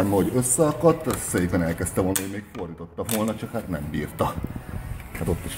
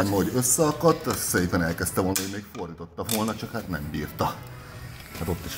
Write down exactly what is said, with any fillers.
Hogy összeakadt, ez szépen elkezdte volna, hogy még fordította volna, csak hát nem bírta. Hát ott is